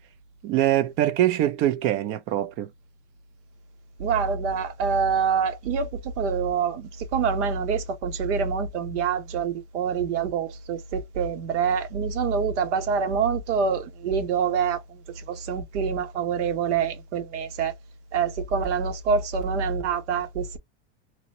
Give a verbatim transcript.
Le- perché hai scelto il Kenya proprio? Guarda, eh, io purtroppo dovevo, siccome ormai non riesco a concepire molto un viaggio al di fuori di agosto e settembre, mi sono dovuta basare molto lì dove appunto ci fosse un clima favorevole in quel mese. Eh, siccome l'anno scorso non è andata questi